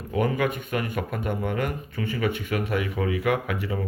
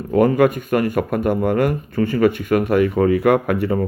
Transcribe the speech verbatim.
원과 직선이 접한단 말은 중심과 직선 사이 거리가 반지름은